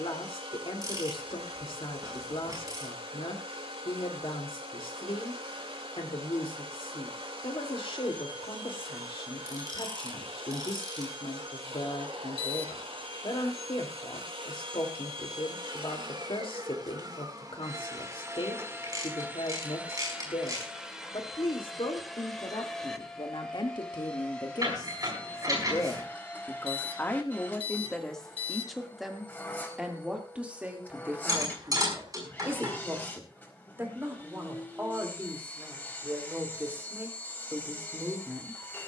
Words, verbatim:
Last, the emperor stood beside his last partner, who had danced his flute, and the music ceased. There was a shade of condescension and patronage in this treatment of bird and water, whereon Theophart was talking to him about the first sitting of the Council of State to be held next day. "But please don't interrupt me when I'm entertaining the guests," said Ware, "because I know what interests each of them and what to say to different people. Is it possible that not one of all these men will notice me to this movement